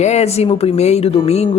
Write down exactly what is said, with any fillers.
vigésimo primeiro domingo